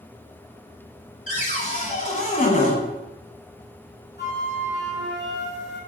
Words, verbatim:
(no speech)